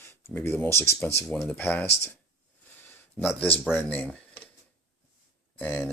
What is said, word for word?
maybe the most expensive one in the past. Not this brand name. And